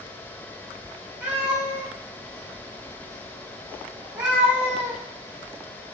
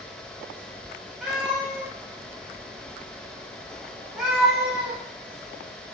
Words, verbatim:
(no speech)